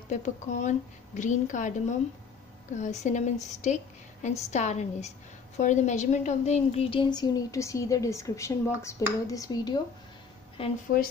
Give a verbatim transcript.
peppercorn, green cardamom, uh, cinnamon stick and star anise. For the measurement of the ingredients, you need to see the description box below this video. And for